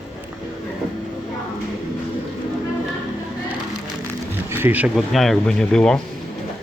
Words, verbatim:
Dzisiejszego dnia jakby nie było.